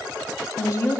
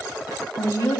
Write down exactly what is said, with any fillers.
Are you